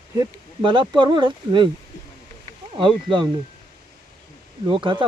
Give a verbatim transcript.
हे मला परवडत नाही आऊत लावणं. लोक आता